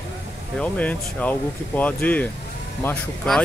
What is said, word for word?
realmente é algo que pode machucar, machucar